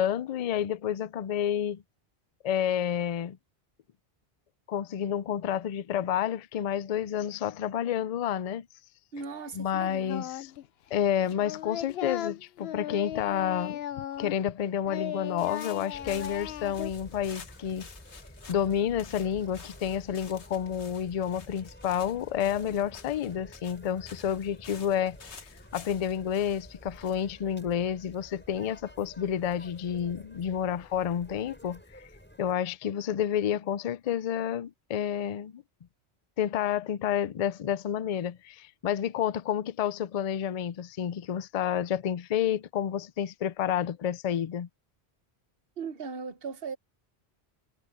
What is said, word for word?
e aí depois eu acabei é, conseguindo um contrato de trabalho, fiquei mais dois anos só trabalhando lá, né? Nossa, Mas, que é, mas com certeza, tipo, para quem tá querendo aprender uma língua nova, eu acho que a imersão em um país que domina essa língua, que tem essa língua como o idioma principal, é a melhor saída, assim. Então, se o seu objetivo é aprender o inglês, ficar fluente no inglês, e você tem essa possibilidade de, de morar fora um tempo, eu acho que você deveria, com certeza, é, tentar, tentar dessa, dessa maneira. Mas me conta, como que tá o seu planejamento, assim, o que que você tá, já tem feito, como você tem se preparado para essa ida? Então, eu tô fazendo